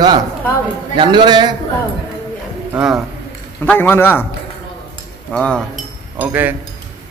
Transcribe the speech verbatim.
Không. Nhắn nữa đi. Không. À. Thành qua nữa à? À. Ok.